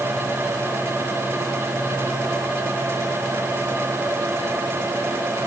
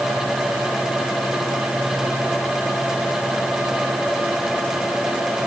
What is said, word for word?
(no speech)